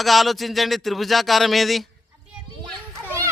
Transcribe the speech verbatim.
ఆలోచించండి, త్రిభుజాకారం ఏది?